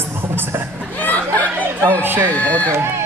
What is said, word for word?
What was that? Oh, shade, okay.